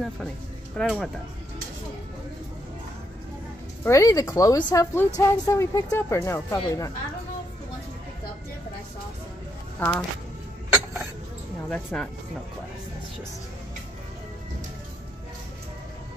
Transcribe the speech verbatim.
Isn't that funny? But I don't want that. Are any of the clothes have blue tags that we picked up, or no? Probably yeah, not. I don't know if the ones we picked up did, but I saw some. Ah. Uh, no, that's not milk glass. That's just...